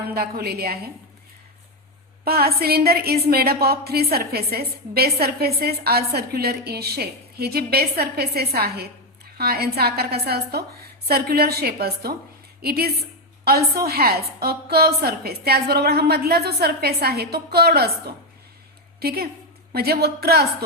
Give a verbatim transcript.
दाखवलेली आहे। पहा, cylinder is made up of three surfaces, base surfaces R circular in shape. हे जे बेस सरफेसेस आहेत, हा यांचा आकार कसा असतो, सर्क्युलर शेप असतो। It is also has a curve surface, त्याचबरोबर हा मधला जो सरफेस आहे तो कर्व्ड असतो, ठीक आहे, म्हणजे वक्र असतो।